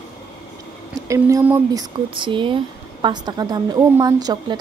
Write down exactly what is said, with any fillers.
এমনি আমার biscuit C পাঁচ টাকা দাম ও মান চকলেট